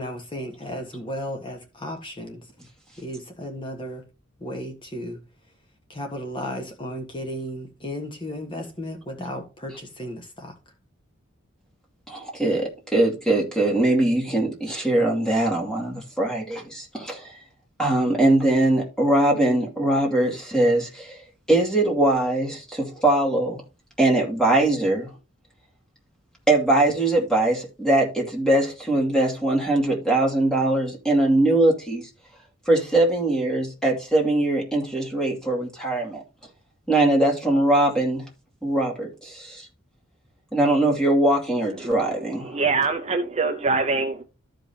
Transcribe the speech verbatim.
I was saying as well as options is another way to capitalize on getting into investment without purchasing the stock. Good, good, good, good. Maybe you can share on that on one of the Fridays. Um, and then Robin Roberts says, is it wise to follow an advisor, advisor's advice that it's best to invest one hundred thousand dollars in annuities for seven years at seven-year interest rate for retirement? Nina, that's from Robin Roberts. And I don't know if you're walking or driving. Yeah, I'm, I'm still driving.